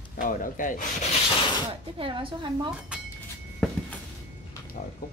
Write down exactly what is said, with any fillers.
Rồi đổ cây. Rồi tiếp theo là mã số hai mươi mốt. Rồi cúc